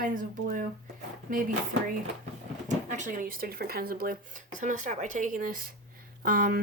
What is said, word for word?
kinds of blue, maybe three. I'm actually gonna use three different kinds of blue. So I'm gonna start by taking this um,